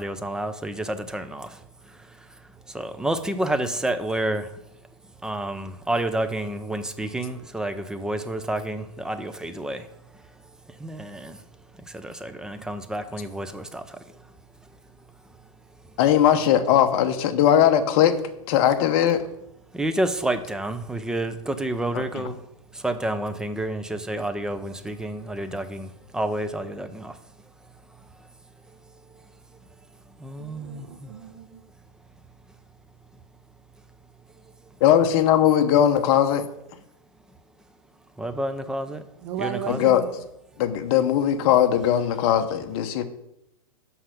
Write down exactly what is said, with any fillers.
it was on loud, so you just had to turn it off. So most people had it set where um, audio ducking when speaking. So like if your voice was talking, the audio fades away, and then et cetera, et cetera, and it comes back when your voiceover stops talking. I need my shit off. I just do I gotta click to activate it? You just swipe down. We could go to your rotor, go swipe down one finger, and it should say audio when speaking, audio ducking always, audio ducking off. Y'all ever seen that movie Go in the Closet? What about in the closet? No, You're in the closet? Go, the, the movie called The Girl in the Closet. Did you see it?